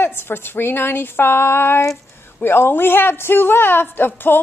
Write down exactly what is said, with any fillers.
for three ninety-five. We only have two left of Pull